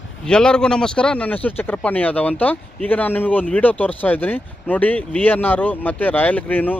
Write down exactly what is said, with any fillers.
ಎಲ್ಲರಿಗೂ ನಮಸ್ಕಾರ. ನನ್ನ ಹೆಸರು ಚಕ್ರಪಾಣಿ ಯಾದವ್ ಅಂತ. ಈಗ ನಾನು ನಿಮಗೆ ಒಂದು ವಿಡಿಯೋ ತೋರಿಸ್ತಾ ಇದ್ದೀನಿ ನೋಡಿ. ವಿ ಎನ್ ಆರ್ ಮತ್ತು ರಾಯಲ್ ಗ್ರೀನು